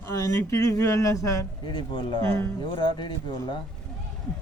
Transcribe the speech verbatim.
TDP వెళ్ళా sir TDP వల్ల ఎవరా టీడీపీ వల్ల